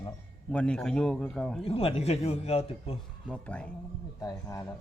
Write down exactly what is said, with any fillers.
วันนี้ก็อยู่คือเก่าวันนี้ก็อยู่คือเก่าตึกปุ๊บบ่ไปตายหาแล้ว